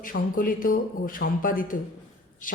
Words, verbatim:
সংকলিত ও সম্পাদিত